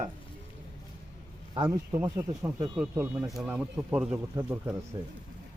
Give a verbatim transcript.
আমি তোমার সাথে সংসার করে চলবে না, কারণ আমার তো পরজগৎটার দরকার আছে।